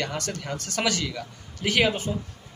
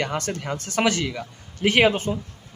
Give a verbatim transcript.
यहाँ से ध्यान से समझिएगा। लिखिएगा दोस्तों।